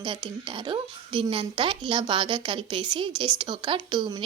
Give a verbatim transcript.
తింటారు. దీన్నంతా ఇలా బాగా కలిపేసి జస్ట్ ఒక టూ మినిట్స్